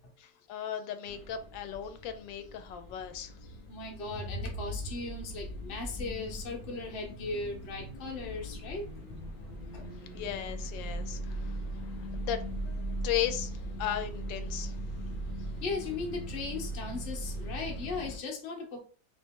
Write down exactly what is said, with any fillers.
Uh, the makeup alone can make hours. Oh my god, and the costumes like massive circular headgear, bright colors, right? Yes, yes. The trays are intense. Yes, you mean the trains dances, right? Yeah, it's just not a